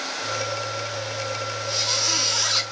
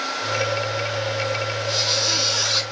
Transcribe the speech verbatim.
(no speech)